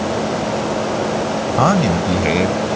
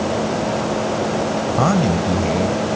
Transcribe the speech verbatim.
How do you behave